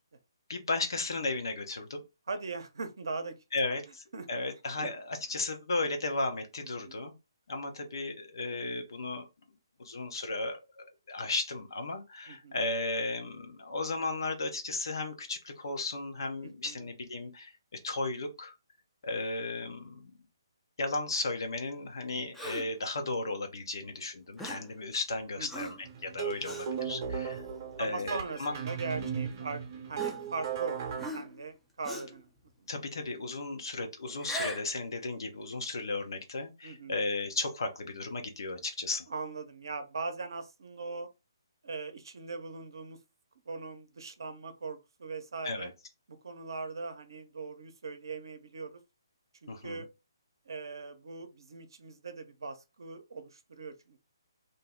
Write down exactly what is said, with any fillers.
Bir başkasının evine götürdüm. Hadi ya, daha da kötü. Evet, evet. Daha açıkçası böyle devam etti, durdu ama tabii, eee, bunu uzun süre, eee, aştım ama, Hı hı. emm, o zamanlarda açıkçası hem küçüklük olsun Hı hem, hı. işte, ne bileyim, eee, toyluk, emm, yalan söylemenin, hani, eee, daha doğru olabileceğini düşündüm. Kendimi üstten Hı hı. göstermek ya da öyle olabilir. Ama Eee, ama sonrasında gerçeği fark hani, farklı olduğunu sen de kavradın. Hı hı. Tabii, tabii. Uzun süre uzun sürede senin dediğin gibi uzun süreli örnekte, Hı hı. eee, çok farklı bir duruma gidiyor açıkçası. Anladım. Ya, bazen aslında o, eee, içinde bulunduğumuz konum, dışlanma korkusu vesaire Evet. bu konularda, hani, doğruyu söyleyemeyebiliyoruz. Hı hı. Çünkü, eee, bu bizim içimizde de bir baskı oluşturuyor çünkü.